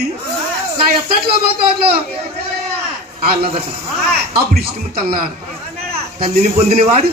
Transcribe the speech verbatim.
నా ఎత్తట్లో పోతాట్లో అన్నదట. అప్పుడు ఇష్టమూర్తి అన్నాడు, తల్లిని పొందినవాడు